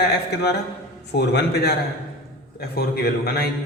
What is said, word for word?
F के द्वारा four one पे जा रहा है, एफ फोर की वैल्यू वन आई।